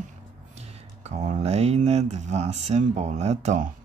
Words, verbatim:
Kolejne dwa symbole to